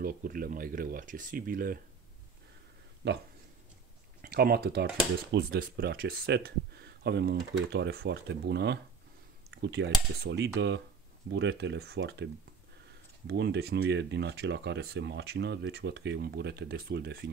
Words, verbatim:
locurile mai greu accesibile. Da, cam atât ar fi de spus despre acest set. Avem o încuietoare foarte bună, cutia este solidă, buretele foarte bun, deci nu e din acela care se macină, deci văd că e un burete destul de fin.